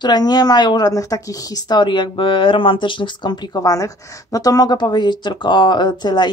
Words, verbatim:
które nie mają żadnych takich historii jakby romantycznych, skomplikowanych, no to mogę powiedzieć tylko tyle.